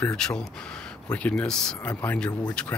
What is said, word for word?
spiritual wickedness. I bind your witchcraft.